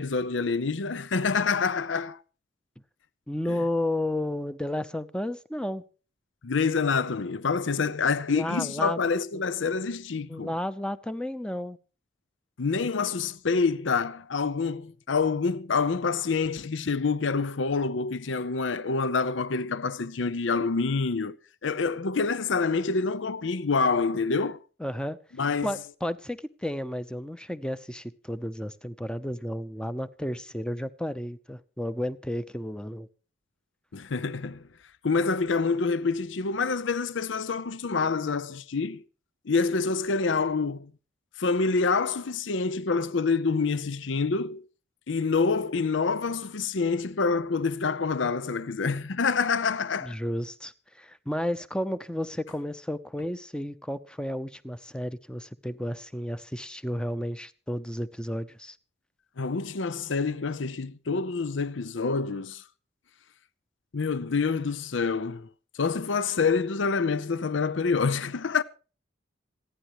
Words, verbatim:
Episódio de alienígena? No The Last of Us, não. Grey's Anatomy. Fala assim, essa- a- e- Lá, isso só lá, aparece quando as séries esticam. lá, lá também não. Nenhuma suspeita, algum, algum, algum paciente que chegou que era ufólogo, que tinha alguma, ou andava com aquele capacetinho de alumínio. Eu- eu- porque necessariamente ele não copia igual, entendeu? Aham. Pode, Mas pode ser que tenha, mas eu não cheguei a assistir todas as temporadas, não. Lá na terceira eu já parei, tá? Não aguentei aquilo lá, não. começa a ficar muito repetitivo, mas às vezes as pessoas estão acostumadas a assistir e as pessoas querem algo familiar o suficiente para elas poderem dormir assistindo e, no, e nova o suficiente para ela poder ficar acordada se ela quiser. Justo. Mas como que você começou com isso e qual que foi a última série que você pegou assim e assistiu realmente todos os episódios? A última série que eu assisti todos os episódios, meu Deus do céu. Só se for a série dos elementos da tabela periódica.